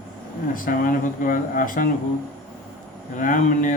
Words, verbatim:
समानुभूत के बाद आसनभूत। राम ने